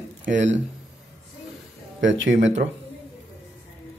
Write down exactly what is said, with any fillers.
el pHímetro.